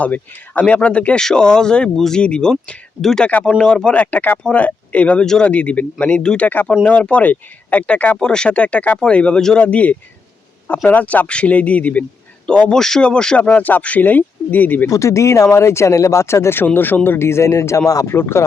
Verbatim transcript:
হবে। আমি আপনাদেরকে সহজে বুঝিয়ে দিব। দুইটা কাপড় নেওয়ার পর একটা কাপড় এইভাবে জোড়া দিয়ে দিবেন, মানে দুইটা কাপড় নেওয়ার পরে একটা কাপড়ের সাথে একটা কাপড় এইভাবে জোড়া দিয়ে আপনারা চাপ সেলাই দিয়ে দিবেন। তো অবশ্যই অবশ্যই আপনারা চাপ সেলাই দিয়ে দিবেন। প্রতিদিন আমার এই চ্যানেলে বাচ্চাদের সুন্দর সুন্দর ডিজাইনের জামা আপলোড করা